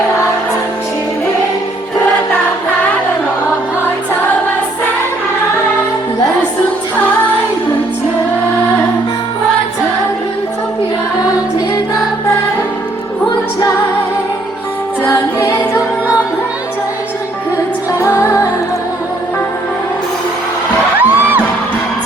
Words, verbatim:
ชีวิตเพื่อตามหาและรอคอยเธอมาแสนนานและสุดท้ายเมื่อเจอว่าเธอคือทุกอย่างที่เติมเต็มหัวใจจากนี้ทุกลมหายใจฉันคือเธอ